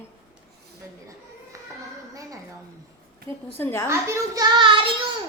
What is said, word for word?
मैं ना लाऊं। क्यों ट्यूशन जाओ? अभी रुक जाओ, आ रही हूँ।